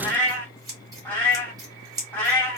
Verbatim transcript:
(no speech)